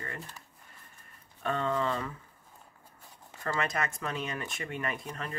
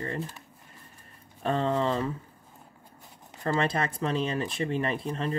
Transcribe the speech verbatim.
hundred dollars um, for my tax money, and it should be nineteen hundred dollars.